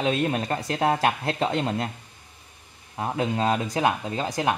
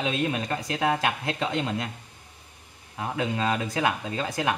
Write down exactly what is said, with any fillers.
lưu ý mình là các bạn siết chặt hết cỡ cho mình nha. Đó, đừng đừng siết lại, tại vì các bạn siết lại